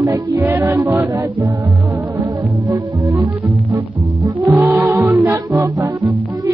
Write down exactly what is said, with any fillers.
me quiero emborrachar. Una copa